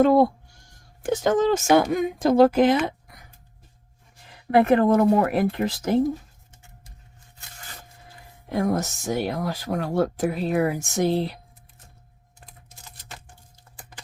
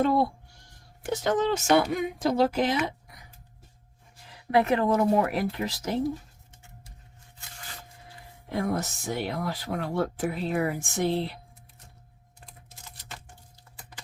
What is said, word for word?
little, just a little something to look at. Make it a little more interesting. And let's see, I just want to look through here and see.